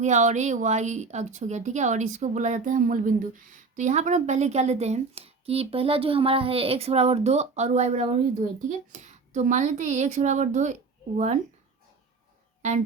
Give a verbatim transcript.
गया और ये वाई अक्ष हो गया, ठीक है, और इसको बोला जाता है मूल बिंदु। तो यहाँ पर हम पहले क्या लेते हैं कि पहला जो हमारा है एक्स बराबर दो और वाई बराबर भी दो है, ठीक है। तो मान लेते हैं एक्स बराबर दो वन एंड